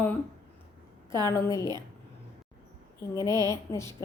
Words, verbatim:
കാണുന്നില്ല. ഇങ്ങനെ നിഷ്ക